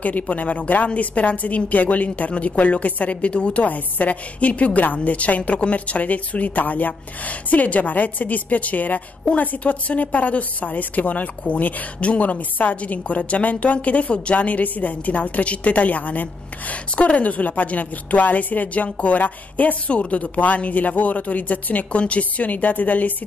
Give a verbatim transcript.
che riponevano grandi speranze di impiego all'interno di quello che sarebbe dovuto essere il più grande centro commerciale del sud Italia. Si legge amarezza e dispiacere, una situazione paradossale, scrivono alcuni, giungono messaggi di incoraggiamento anche dai foggiani residenti in altre città italiane. Scorrendo sulla pagina virtuale si legge ancora: è assurdo, dopo anni di lavoro, autorizzazioni e concessioni date dalle istituzioni